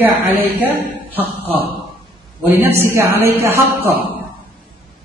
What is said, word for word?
عليك حقا ولنفسك عليك حقا